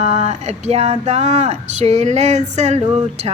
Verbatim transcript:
အပြာသားရွှေလက်ဆက်လို့